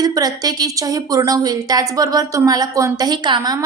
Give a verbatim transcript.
प्रत्येक इच्छा ही पूर्ण होईल. त्याचबरोबर तुम्हाला कोणत्याही कामामध्ये